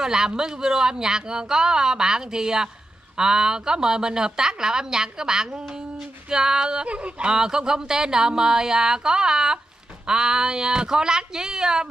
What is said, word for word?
Làm mấy video âm nhạc có bạn thì à, có mời mình hợp tác làm âm nhạc, các bạn à, à, không không tên mời à, có à, à, collab với